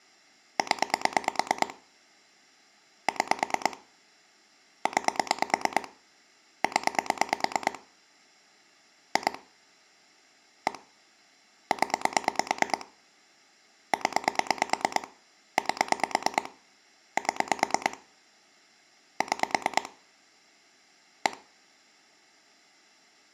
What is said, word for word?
(no speech)